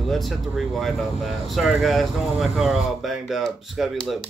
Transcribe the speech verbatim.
Let's hit the rewind on that. Sorry guys, don't want my car all banged up. It's gotta be lit